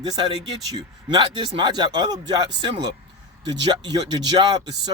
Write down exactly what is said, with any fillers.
This is how they get you. Not just my job, other jobs similar. The job, your, the job is